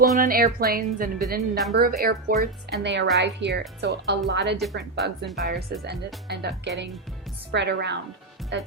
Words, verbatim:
flown on airplanes and been in a number of airports, and they arrive here. So a lot of different bugs and viruses end up, end up getting spread around.